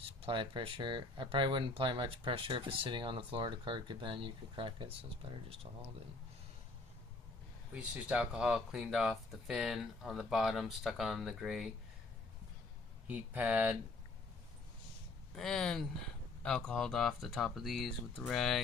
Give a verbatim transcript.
Just apply pressure. I probably wouldn't apply much pressure if it's sitting on the floor. The card could bend, you could crack it, so it's better just to hold it. We just used alcohol, cleaned off the fin on the bottom, stuck on the gray heat pad, and alcoholed off the top of these with the rag.